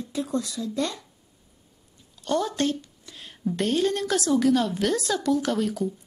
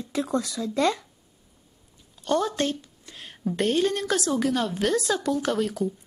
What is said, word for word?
Tiko sode? O taip, dailininkas augino visą pulką vaikų,